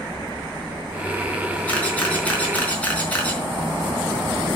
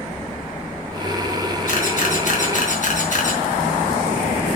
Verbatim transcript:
(no speech)